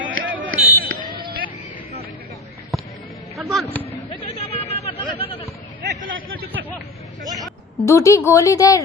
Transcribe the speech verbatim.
দুটি গোলই দেয়